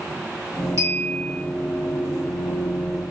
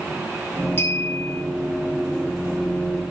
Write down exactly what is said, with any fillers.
(no speech)